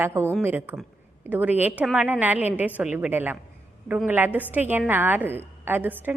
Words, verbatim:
ஆகவும் இருக்கும். இது ஒரு ஏற்றமான நாள் என்றே சொல்லிவிடலாம். உங்கள் அதிர்ஷ்ட எண் ஆறு. அதிர்ஷ்ட